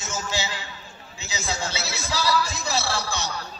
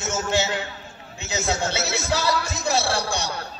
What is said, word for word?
रूप में लेकिन इस बार ठीक रहा था